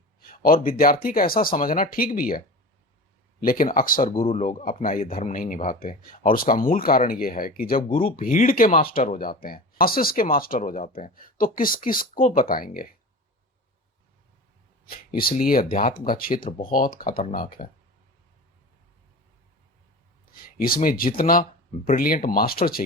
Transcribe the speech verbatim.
और विद्यार्थी का ऐसा समझना ठीक भी है, लेकिन अक्सर गुरु लोग अपना ये धर्म नहीं निभाते। और उसका मूल कारण ये है कि जब गुरु भीड़ के मास्टर हो जाते हैं, मासेस के मास्टर हो जाते हैं, तो किस किस को बताएंगे। इसलिए अध्यात्म का क्षेत्र बहुत खतरनाक है। इसमें जितना ब्रिलियंट मास्टर चाहिए